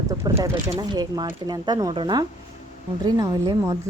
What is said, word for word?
ತುಪ್ಪರಕಾಯಿ ಬಜ್ಜಿನ ಹೇಗೆ ಮಾಡ್ತೀನಿ ಅಂತ ನೋಡೋಣ. ನೋಡ್ರಿ ನಾವಿಲ್ಲಿ ಮೊದಲು